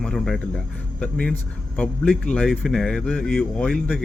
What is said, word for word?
മാറ്റം ഉണ്ടായിട്ടില്ല. That means public ലൈഫിനെ, അതായത് ഈ ഓയിലിൻ്റെ